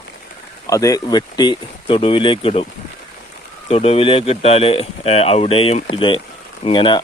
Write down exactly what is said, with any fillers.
അത് വെട്ടി തൊടുവിലേക്ക് ഇടും. തൊടുവിലേക്ക് ഇട്ടാൽ അവിടെയും ഇത് ഇങ്ങനെ